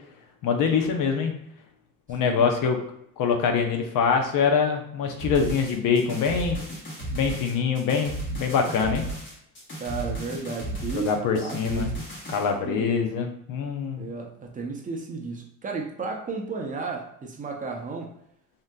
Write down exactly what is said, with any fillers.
Uma delícia mesmo, hein? Um negócio que eu colocaria nele fácil era umas tirazinhas de bacon bem, bem fininho, bem, bem bacana, hein? Cara, verdade. Jogar por cima, calabresa. Hum. Eu até me esqueci disso. Cara, e pra acompanhar esse macarrão,